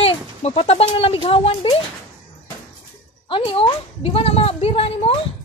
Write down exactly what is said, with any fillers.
Eh, magpatabang na lamighawan, be. Ani, oh? Di ba na mabira ni mo?